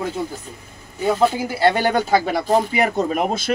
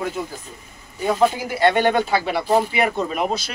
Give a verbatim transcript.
করে চলতেছে। এই অফারটা কিন্তু অ্যাভেলেবেল থাকবে না, কম্পেয়ার করবেন অবশ্যই।